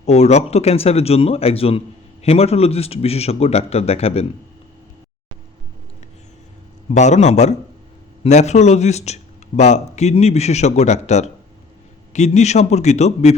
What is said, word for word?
ও রক্ত ক্যান্সারের জন্য একজন হেমাটোলজিস্ট বিশেষজ্ঞ ডাক্তার দেখাবেন। বারো নম্বর, নেফ্রোলজিস্ট বা কিডনি বিশেষজ্ঞ ডাক্তার। কিডনি সম্পর্কিত